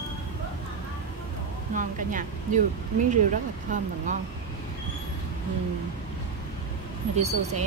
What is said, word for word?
Ngon cả nhà, miếng riêu rất là thơm và ngon. uhm. Thì Su sẽ